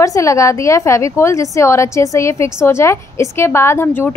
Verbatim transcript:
ऊपर से लगा दिया है फेविकोल जिससे और अच्छे से ये फिक्स हो जाए। इसके बाद हम जूट